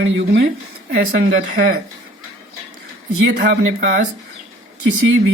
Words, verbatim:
युग में असंगत है। ये था अपने पास किसी भी